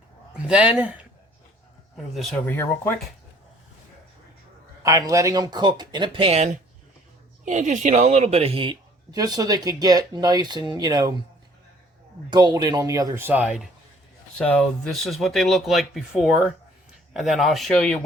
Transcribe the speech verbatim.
Then, move this over here real quick. I'm letting them cook in a pan. And just, you know, a little bit of heat. Just so they could get nice and, you know, golden on the other side. So this is what they look like before. And then I'll show you